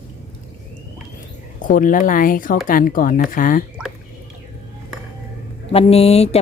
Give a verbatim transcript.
คนละลายให้เข้ากันก่อนนะคะวันนี้จะ